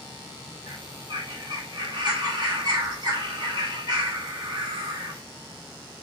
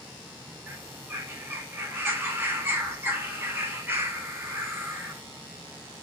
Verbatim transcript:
(no speech)